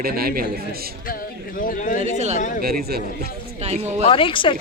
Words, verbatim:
नाही मिळालं फिश घरी चला घरी चला टाइम ओव्हर और एक